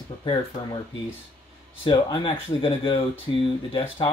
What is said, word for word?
prepared firmware piece. So I'm actually going to go to the desktop